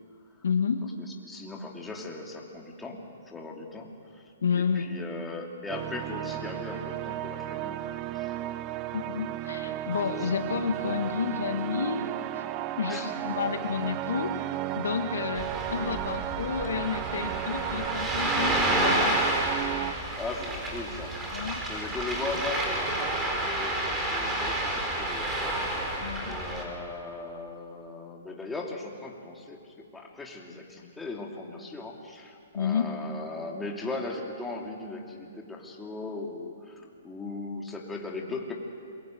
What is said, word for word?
Mmh mh. Parce que s sinon enfin déjà ça ça prend du temps, il faut avoir du temps et Mmh puis, oui. heu et après il faut aussi garder un peu de temps pour la famille. Mmh mh. Bon, j'ai pas encore une grande famille, je vis seulement avec mon époux, donc heu, il est partout et on essaie tous de passer du temps ensemble. Ah, ça c'est cool ça. Mmh. Le le moi moi pour l'instant, j'ai j'ai réussi à trouver et Mmh. heu, beh, d'ailleurs tiens, je suis en train de penser parce que, bah, après je fais des activités, les enfants bien sûr, hein, Mmh mh. heu, mais tu vois, là j'ai plutôt envie d'une activité perso ou ou ça peut être avec d'autres pe